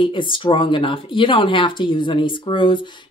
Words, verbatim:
is strong enough. You don't have to use any screws.